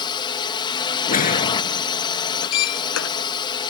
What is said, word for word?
(no speech)